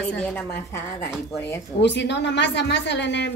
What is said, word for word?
Viene amasada y por eso. O si no, nomás amásala en el